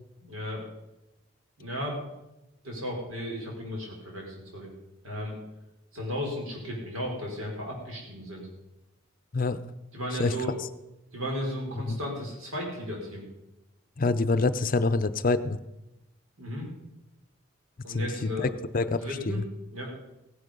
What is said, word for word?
Ja. Ja, das auch. Ne, ich habe irgendwas schon verwechselt, sorry. Ähm, Sandhausen schockiert mich auch, dass sie einfach abgestiegen sind. Ja, Die waren ist ja echt krass. so die waren ja so 'n konstantes Zweitligateam. Ja, die waren letztes Jahr noch in der zweiten. Mhm. Jetzt Und sind jetzt in die der back-to-back abgestiegen. dritten, ja.